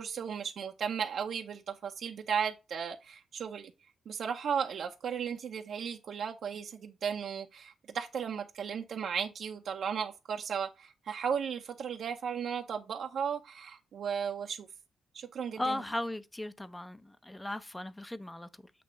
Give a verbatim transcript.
course ومش مهتمة أوي بالتفاصيل بتاعة شغلي. بصراحة الأفكار اللي أنتِ اديتيها لي كلها كويسة جدًا، وارتحت لمّا اتكلمت معاكِ وطلّعنا أفكار سوا. هاحاول الفترة الجاية فعلًا إن أنا أطبّقها و وأشوف. شكرًا جدًا آه، ليكِ. حاولي كتير طبعًا، العفو أنا في الخدمة على طول.